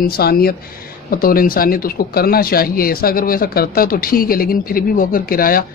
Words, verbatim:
इंसानियत बतौर इंसानियत उसको करना चाहिए ऐसा। अगर वो ऐसा करता तो ठीक है, लेकिन फिर भी वो अगर किराया